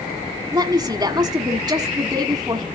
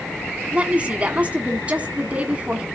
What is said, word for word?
Let me see, that must have been just the day before he